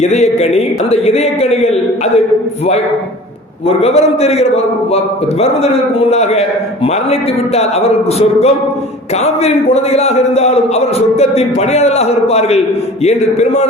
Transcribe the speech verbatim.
இதயக்கனி. அந்த இதயக்கனிகள் அது ஒரு விவரம் தெரிகிற விவரம் தெரிவதற்கு முன்னாக மரணித்து விட்டால் அவர்களுக்கு சொர்க்கம், காபிரின் குழந்தைகளாக இருந்தாலும் அவர் சொர்க்கத்தின் பணியாளர்களாக இருப்பார்கள் என்று பெருமானார்